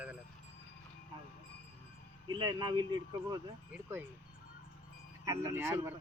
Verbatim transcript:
ಆಗಲ್ಲ. ಇಲ್ಲ ನಾವು ಇಲ್ಲಿ ಇಟ್ಕೋಬಹುದು. ಇಟ್ಕೋ ಹಿಂಗೆ. ಅಲ್ಲ ಯಾರು